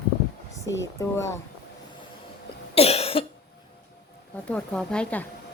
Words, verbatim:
สี่ตัว ขอโทษขออภัยจ้ะ